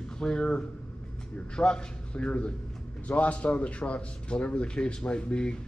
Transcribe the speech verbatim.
Clear your truck, clear the exhaust on the trucks, whatever the case might be.